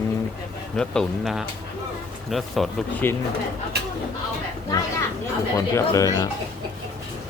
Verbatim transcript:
เนื้อตุ๋นนะฮะเนื้อสดลูกชิ้นนะทุกคนเพียบเลยนะ